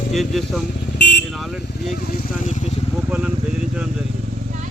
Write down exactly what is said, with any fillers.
Case చేస్తాం. నేను already సీఏకి చేస్తా అని చెప్పేసి గోపాల్ నన్ను బెదిరించడం జరిగింది.